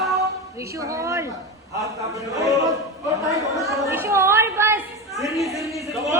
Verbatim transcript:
Vishu whole, Vishu whole बस.